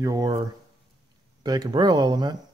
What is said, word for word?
your baking broil element